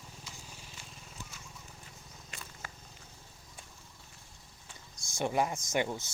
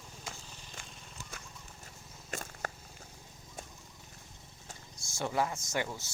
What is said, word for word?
โซลาร์เซลล์